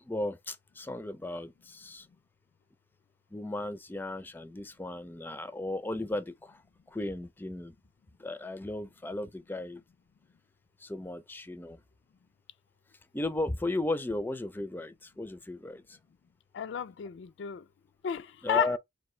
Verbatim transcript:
But songs about Woman's Yansh and this one, uh, or Oliver the Qu- Queen, you know, I I love I love the guy so much, you know. You know, but for you, what's your what's your favorite? What's your favorite? I love Davido.